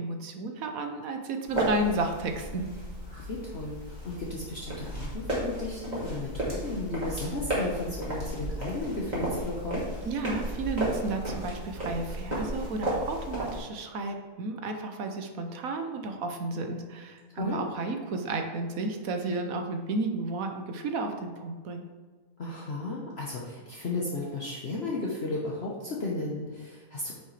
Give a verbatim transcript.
Emotionen heran, als jetzt mit reinen Sachtexten. Ach, wie toll. Und gibt es bestimmte Arten von Gedichten oder Methoden, um die besonders helfen, sogar zu den eigenen Gefühlen zu bekommen? Ja, viele nutzen da zum Beispiel freie Verse oder auch automatische Schreiben, einfach weil sie spontan und auch offen sind. Aber auch Ah, Haikus eignen sich, da sie dann auch mit wenigen Worten Gefühle auf den Punkt bringen. aha. Also, ich finde es manchmal schwer, meine Gefühle überhaupt zu benennen. Hast du